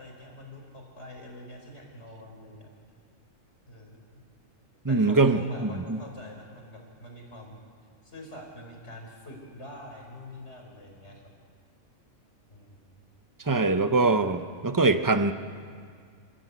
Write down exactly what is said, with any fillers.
อะไรเงี้ยมันลุกออกไปอะไรเงี้ยฉันอยากนอนอะไรเงี้ยเออแต่เขาก็มาว่าก็เข้าใจนะมันแบบมันมีความซื่อสัตย์มันมีการฝึกได้นู่นนี่นั่นอะไรเงี้ยครับใช่แล้วก็แล้วก็อีกพัน